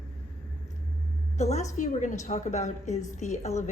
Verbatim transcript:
The last view we're going to talk about is the elevation.